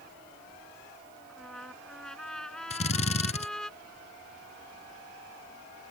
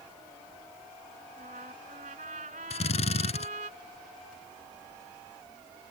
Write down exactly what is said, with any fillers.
(no speech)